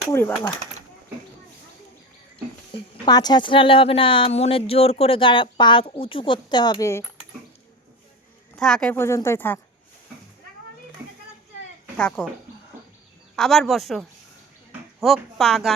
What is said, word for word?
ওরে বাবা, পা ছ্যাঁচড়ালে হবে না, মনের জোর করে গা পা উঁচু করতে হবে। থাক, এ পর্যন্তই থাক, থাকো, আবার বসো, হোক পা গা।